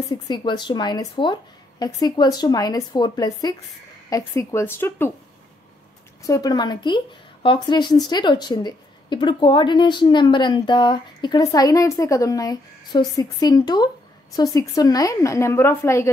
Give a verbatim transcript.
six equals to minus four, x equals to minus four plus six, x equals to two. So ఇప్పుడు మనకి oxidation state వచ్చింది. ఇప్పుడు coordination number ఎంత, ఇక్కడ సైనైడ్సే కదా ఉన్నాయి, so six into so six ఉన్నాయి, నెంబర్ ఆఫ్ లైగండ్స్